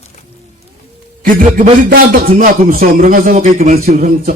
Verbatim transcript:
Kita kebasin dadak semua aku musom, orang asal pakai kebasin orang